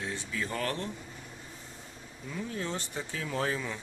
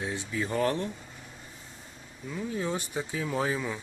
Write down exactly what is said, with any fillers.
збігало. Ну і ось такий маємо